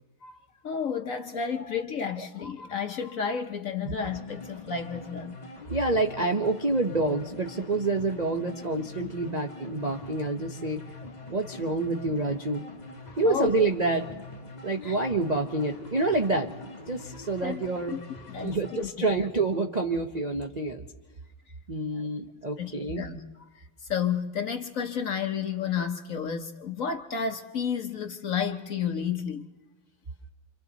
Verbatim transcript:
Oh, that's very pretty actually. I should try it with another aspects of life as well. Yeah, like I'm okay with dogs, but suppose there's a dog that's constantly barking, barking, I'll just say, "What's wrong with you, Raju?" You know, something Oh, like that. Like, why are you barking at? You know, like that. Just so that you're that's you're just cute. trying to overcome your fear, nothing else. Hmm. That's pretty Okay. cool. So the next question I really want to ask you is, what does peace looks like to you lately?